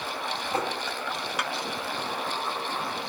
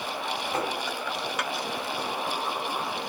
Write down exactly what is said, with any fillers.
(no speech)